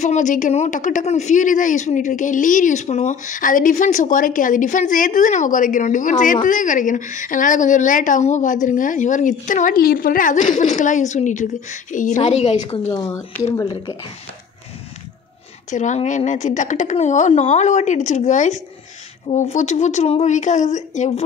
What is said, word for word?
ஃபார்மாக ஜெயிக்கணும். டக்கு டக்குன்னு ஃபியூரி தான் யூஸ் பண்ணிட்டு இருக்கேன். லீர் யூஸ் பண்ணுவோம். அது டிஃபென்ஸை குறைக்க அது டிஃபென்ஸ் ஏற்றுது நம்ம குறைக்கிறோம். டிஃபென்ஸ் ஏற்றுதே குறைக்கணும். அதனால் கொஞ்சம் லேட் ஆகும் பார்த்துருங்க. இவருங்க இத்தனை வாட்டி லீட் பண்ணுறேன். அதுவும் டிஃபென்ஸ்க்கெல்லாம் யூஸ் பண்ணிட்டு இருக்கு. சாரி கைஸ் கொஞ்சம் இரும்பல் இருக்கு. சரி வாங்க என்னாச்சு டக்கு டக்குன்னு நாலு வாட்டி அடிச்சிருக்கு கைஸ். பூச்சி பூச்சி ரொம்ப வீக் ஆகுது.